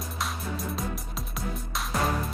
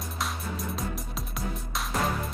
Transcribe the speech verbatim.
(no speech)